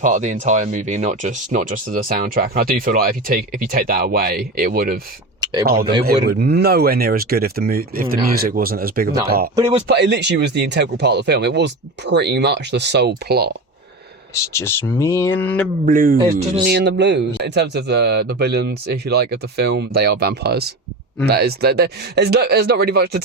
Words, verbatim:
part of the entire movie, not just not just as a soundtrack. And I do feel like if you take if you take that away, it would have. It oh, it, it would nowhere near as good if the mu- if the no. music wasn't as big of no. a part. But it was. It literally was the integral part of the film. It was pretty much the sole plot. It's just me and the blues. It's just me and the blues. In terms of the the villains, if you like, of the film, they are vampires. Mm. That is, that, that, there's no, there's not really much to